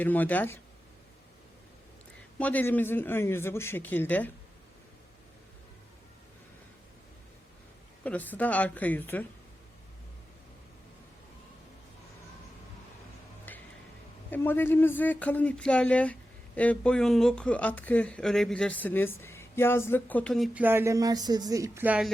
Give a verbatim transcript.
bir model. Modelimizin ön yüzü bu şekilde. Burası da arka yüzü. E, modelimizi kalın iplerle e, boyunluk, atkı örebilirsiniz. Yazlık koton iplerle, merserize iplerle